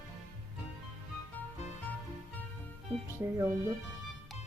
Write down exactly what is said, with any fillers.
üç seviye oldu.